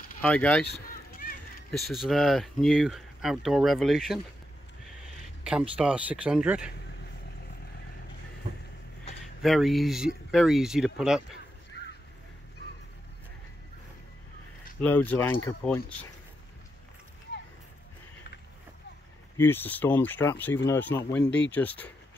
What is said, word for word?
Hi guys, this is the new Outdoor Revolution Campstar six hundred. Very easy, very easy to put up. Loads of anchor points. Use the storm straps even though it's not windy, just